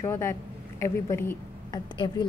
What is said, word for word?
sure that everybody at every